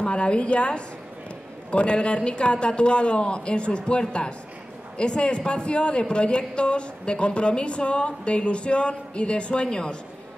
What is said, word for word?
Maravillas, con el Guernica tatuado en sus puertas. Ese espacio de proyectos, de compromiso, de ilusión y de sueños,